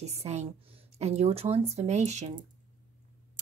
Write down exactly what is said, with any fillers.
She's saying, and your transformation